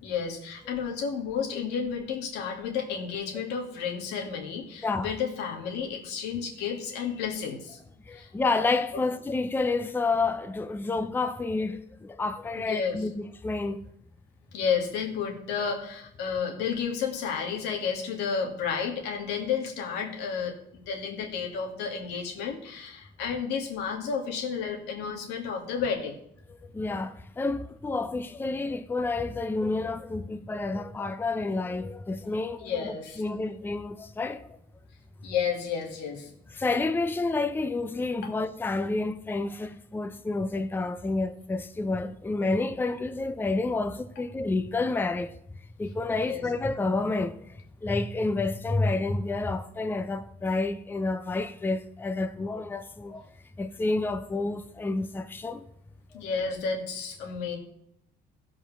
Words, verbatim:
Yes, and also most Indian weddings start with the engagement of ring ceremony Yeah. where the family exchange gifts and blessings. Yeah, like first ritual is uh, ro- roka feed, after that Yes. engagement. Yes, they'll put the uh, they'll give some saris, I guess, to the bride, and then they'll start uh, telling the date of the engagement, and this marks the official annou- announcement of the wedding. Yeah, and to officially recognize the union of two people as a partner in life, this main Yes, exchange brings, right? yes, yes, yes. Celebration like a usually involve family and friends with foods, music, dancing, and festival. In many countries, a wedding also creates a legal marriage recognized by Yes. the government. Like in Western wedding, they are often as a bride in a white dress, as a groom in a suit, exchange of vows and reception. Yes, that's amazing.